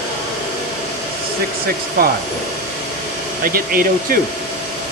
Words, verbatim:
six six five. I get eight oh two.